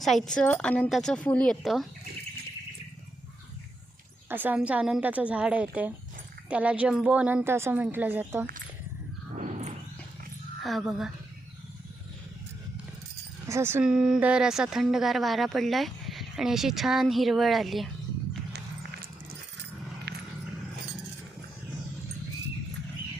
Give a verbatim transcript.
साईजचं अनंताचं फूल येतं. असं आमचं अनंताचं झाड आहे ते, त्याला जम्बो अनंत असं म्हटलं जातं. हा बघा, असा सुंदर असा थंडगार वारा पडला आहे आणि अशी छान हिरवळ आली आहे.